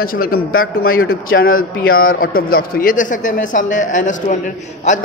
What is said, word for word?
Welcome back to my YouTube channel P R auto blogs. तो ये देख सकते हैं मेरे सामने एन एस टू हंड्रेड। आज